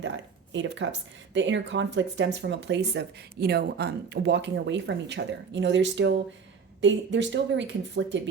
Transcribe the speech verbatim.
that Eight of Cups. The inner conflict stems from a place of, you know, um, walking away from each other. You know, they're still, they, they're still very conflicted